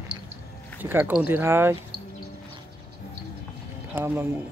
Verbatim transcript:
chỉ cả con thiệt hai tham lòng